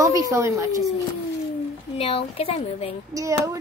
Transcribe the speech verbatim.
Won't be filming much this week. No, because I'm moving. Yeah, we're